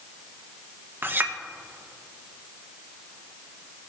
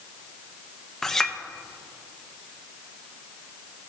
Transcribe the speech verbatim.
(no speech)